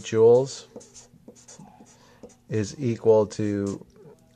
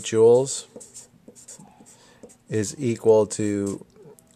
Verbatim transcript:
joules is equal to